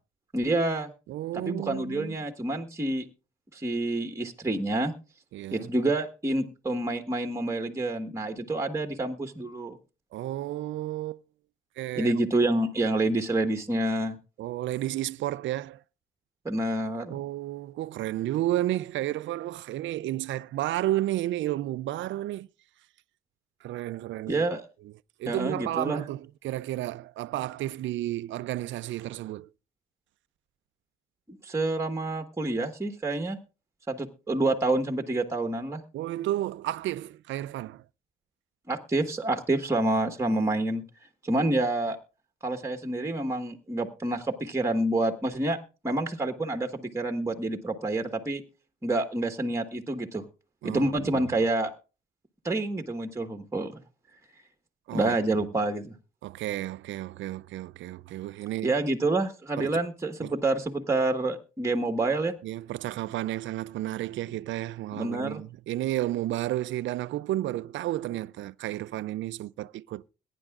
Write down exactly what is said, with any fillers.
Iya, tapi bukan Oh. nudilnya, cuman si si istrinya itu Iya. juga in eee, main main Mobile Legends. Nah, itu tuh ada di kampus dulu. Oh, oke Jadi gitu oke yang oke. yang ladies-ladies-nya. Oh, ladies e-sport ya? Bener. Oh, kok keren juga nih Kak Irfan. Wah, ini insight baru nih, ini ilmu baru nih. Keren keren keren. Ya, Itu heeh, berapa lama gitulah. tuh kira-kira apa aktif di organisasi tersebut? Selama kuliah sih kayaknya satu eee, dua tahun sampai tiga tahunan lah. Oh, itu aktif Kak Irfan? Aktif aktif selama selama main. Cuman ya kalau saya sendiri memang nggak pernah kepikiran buat maksudnya memang sekalipun ada kepikiran buat jadi pro player, tapi nggak nggak seniat itu gitu. Itu mah cuman Oh. kayak tring gitu muncul hunkul. Oh. Udah aja lupa gitu. Oke oke oke oke oke oke. Wih, ini Ya gitulah Kak perca Dilan se per seputar seputar game mobile ya. Ya, percakapan yang sangat menarik ya kita ya malam ini. Bener. Ini ilmu baru sih dan aku pun baru tahu ternyata Kak Irfan ini sempat ikut